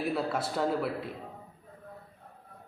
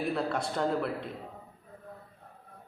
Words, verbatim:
కలిగిన కష్టాన్ని బట్టి